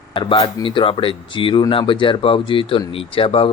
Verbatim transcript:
ત્યારબાદ મિત્રો આપણે જીરુના બજાર ભાવ જોઈએ તો નીચા ભાવ